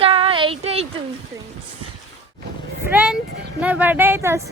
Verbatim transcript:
ఇంకా ఎయిట్ అవుతుంది friends friends నా బర్త్డే అయితే